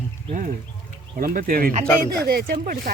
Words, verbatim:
குழம்பே தேவையில்லை.